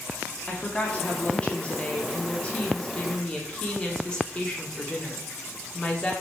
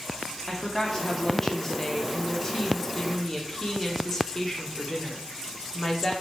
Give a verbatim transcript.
I forgot to have luncheon today, and the tea has given me a keen anticipation for dinner. My Zep